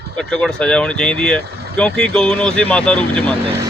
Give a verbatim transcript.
ਘੱਟੋ ਘੱਟ ਸਜ਼ਾ ਹੋਣੀ ਚਾਹੀਦੀ ਹੈ, ਕਿਉਂਕਿ ਗਊ ਨੂੰ ਅਸੀਂ ਮਾਤਾ ਰੂਪ 'ਚ ਮੰਨਦੇ ਹਾਂ।